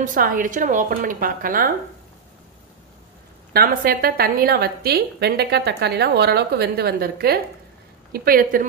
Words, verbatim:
நிமிஷம் ஆகிடுச்சு. நம்ம ஓபன் பண்ணி பார்க்கலாம். நாம சேர்த்த தண்ணிலாம் வத்தி வெண்டைக்காய் தக்காளிலாம் ஓரளவுக்கு வெந்து வந்திருக்கு. இப்போ இதை திரும்ப